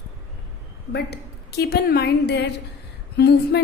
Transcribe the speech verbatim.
But keep in mind their movement